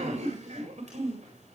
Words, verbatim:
(no speech)